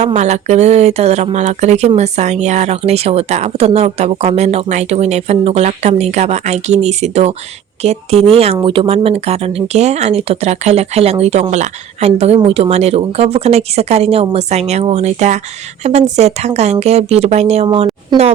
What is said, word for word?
Malakari tadra malakari ke masang ya rokni sawta abu tono rok tabu comment rok nai tugui nai fan nuglak tamni gaba aigi ni sido get tini ang muituman man karon hingke ani totra khaila khaila ngi tongbala ani bagi muituman eru ungka bukhana kisa karina masang yang honai ta haban se thangka hingke birbai ne mon